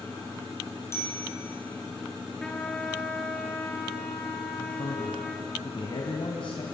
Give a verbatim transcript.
Everyone is